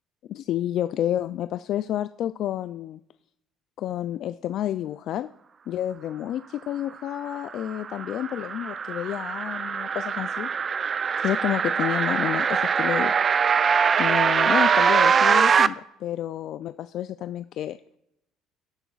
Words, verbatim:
Sí, yo creo. Me pasó eso harto con, con el tema de dibujar. Yo desde muy chica dibujaba eh, también por lo mismo, porque veía anime, cosas así. Entonces como que tenía más o menos ese estilo de dibujo. Y bueno, hasta el día de hoy sigo dibujando, pero me pasó eso también que